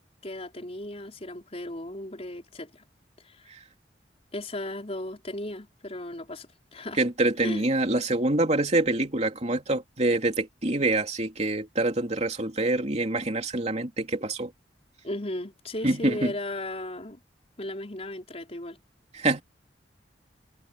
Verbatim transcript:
qué edad tenía, si era mujer o hombre, etcétera. Esas dos tenía, pero no pasó. Qué entretenida. La segunda parece de películas, como estos de detective, así que tratan de resolver y imaginarse en la mente qué pasó. Ujú, sí, sí, era... Me la imaginaba entrete igual.